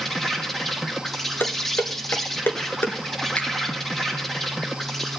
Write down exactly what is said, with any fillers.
(no speech)